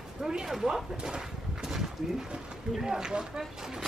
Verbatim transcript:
Rudy and a boyfriend? Hmm? Rudy and a boyfriend?